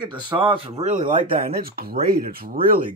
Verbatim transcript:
The sauce, really like that, and it's great. It's really